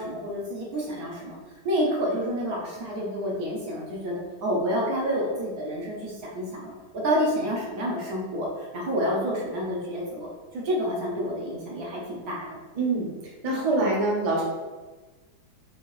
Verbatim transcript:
或者自己不想要什么，那一刻就是那个老师他就给我点醒了，就觉得哦，我要该为我自己的人生去想一想了，我到底想要什么样的生活，然后我要做什么样的抉择，就这个好像对我的影响也还挺大的。嗯，那后来呢，老师